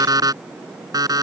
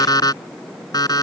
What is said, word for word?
(no speech)